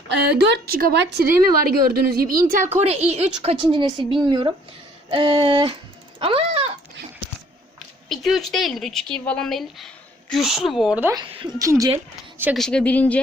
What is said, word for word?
Ee, dört gigabayt RAM'i var gördüğünüz gibi. Intel Core i üç kaçıncı nesil bilmiyorum. Ee, ama iki üç değildir. üç iki falan değildir. Güçlü bu arada. İkinci el. Şaka şaka birinci el.